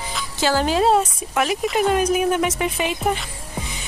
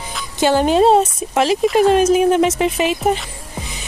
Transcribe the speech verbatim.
que ela merece. Olha que coisa mais linda, mais perfeita.